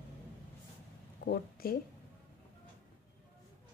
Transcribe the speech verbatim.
করতে